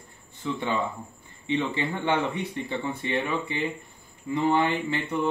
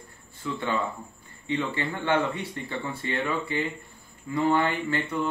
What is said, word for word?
su trabajo. Y lo que es la logística, considero que no hay método